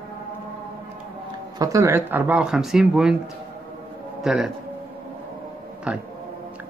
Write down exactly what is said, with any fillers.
فطلعت أربعة وخمسين فاصلة تلاتة. طيب